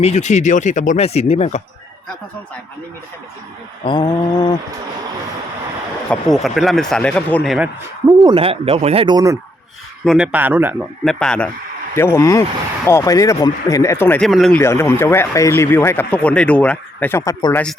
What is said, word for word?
มีอยู่ที่เดียวที่ตำบลแม่สินนี่แม่งก็ถ้าผสมสายพันธุ์นี่มีได้แค่แม่สินอ๋อเขาปลูกกันเป็นล่ำเป็นสันเลยครับทุนเห็นไหมนู่นนะฮะเดี๋ยวผมให้ดูนู่นนู่นในป่านู่นน่ะในป่าน่ะเดี๋ยวผมออกไปนี้แล้วผมเห็นไอ้ตรงไหนที่มันเหลืองๆเดี๋ยวผมจะแวะไปรีวิวให้กับทุกคนได้ดูนะในช่องพัดพลไลฟ์สไตล์